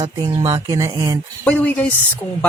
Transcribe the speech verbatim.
ating makina. And by the way guys, kung